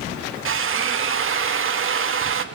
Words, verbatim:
(no speech)